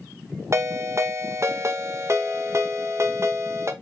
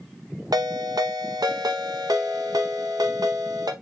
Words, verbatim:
(no speech)